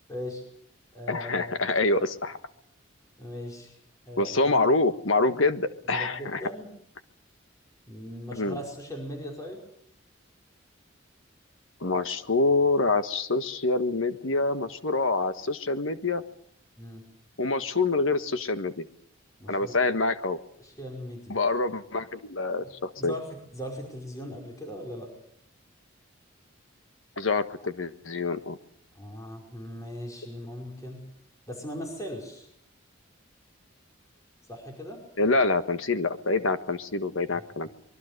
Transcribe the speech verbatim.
ماشي. آه. ايوه صح. ماشي. بس هو آه. معروف معروف جدا. معروف جدا. مشهور على مم. السوشيال ميديا طيب. مشهور على السوشيال ميديا، مشهور اه على السوشيال ميديا، مم. ومشهور من غير السوشيال ميديا. انا مشهور بسهل معاك اهو، السوشيال ميديا. بقرب معاك الشخصية. ظهر في ظهر في التلفزيون قبل كده ولا لا؟ ظهر في التلفزيون اه. اه ماشي ممكن، بس ما مثلش، صح كده؟ لا لا تمثيل لا، بعيد عن التمثيل وبعيد عن الكلام ده.